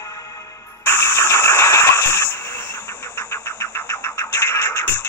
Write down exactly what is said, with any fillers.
(no speech)